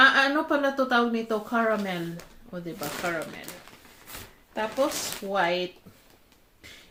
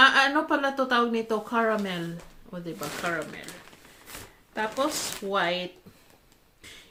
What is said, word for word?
Ah, ano pala to tawag nito? Caramel. O, diba? Caramel. Tapos, white.